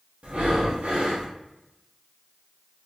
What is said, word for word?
(no speech)